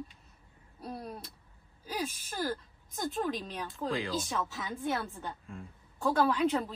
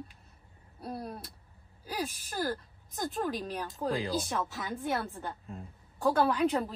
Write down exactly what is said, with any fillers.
嗯，日式自助里面会有一小盘子样子的，嗯，口感完全不一样。